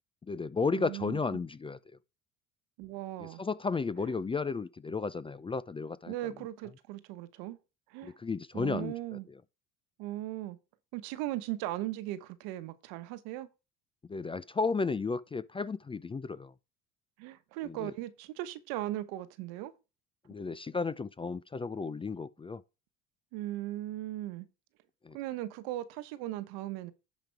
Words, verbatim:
네네. 머리가 전혀 안 음. 움직여야 돼요. 이게 와. 서서 타면 이게 머리가 위아래로 이렇게 내려가잖아요. 올라갔다 내려갔다 할 거 네. 아닙니까? 그렇겠 그렇죠, 그렇죠. 근데 그게 이제 전혀 안 움직여야 어. 돼요. 어. 그럼 지금은 진짜 안 움직이게 그렇게 막 잘하세요? 네네. 아 처음에는 이렇게 팔 분 타기도 힘들어요. 근데 그니까 이제 이게 진짜 쉽지 않을 것 같은데요? 네네. 시간을 좀 점차적으로 올린 거고요. 음. 예. 그러면은 그거 타시고 난 다음에는